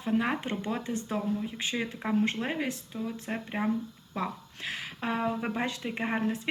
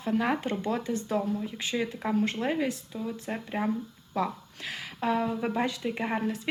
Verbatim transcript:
фанат роботи з дому. Якщо є така можливість, то це прям вау. Ви бачите, яке гарне світло.